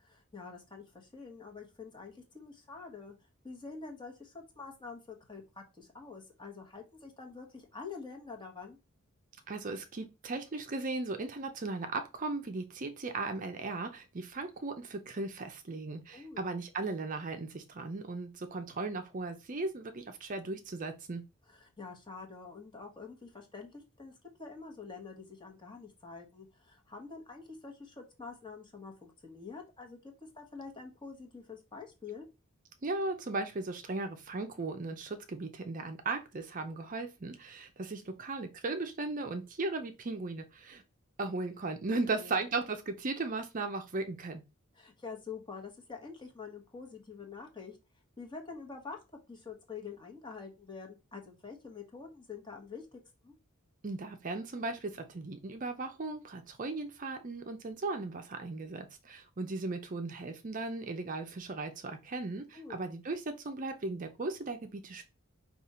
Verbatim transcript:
Ja, das kann ich verstehen, aber ich finde es eigentlich ziemlich schade. Wie sehen denn solche Schutzmaßnahmen für Grill praktisch aus? Also halten sich dann wirklich alle Länder daran? Also es gibt technisch gesehen so internationale Abkommen wie die C C A M L R, die Fangquoten für Grill festlegen. Gut. Aber nicht alle Länder halten sich dran und so Kontrollen auf hoher See sind wirklich oft schwer durchzusetzen. Ja, schade und auch irgendwie verständlich, denn es gibt ja immer so Länder, die sich an gar nichts halten. Haben denn eigentlich solche Schutzmaßnahmen schon mal funktioniert? Also gibt es da vielleicht ein positives Beispiel? Ja, zum Beispiel so strengere Fangquoten und Schutzgebiete in der Antarktis haben geholfen, dass sich lokale Grillbestände und Tiere wie Pinguine erholen konnten. Und das zeigt auch, dass gezielte Maßnahmen auch wirken können. Ja, super, das ist ja endlich mal eine positive Nachricht. Wie wird denn überwacht, ob die Schutzregeln eingehalten werden? Also welche Methoden sind da am wichtigsten? Da werden zum Beispiel Satellitenüberwachung, Patrouillenfahrten und Sensoren im Wasser eingesetzt. Und diese Methoden helfen dann, illegale Fischerei zu erkennen, Gut. aber die Durchsetzung bleibt wegen der Größe der Gebiete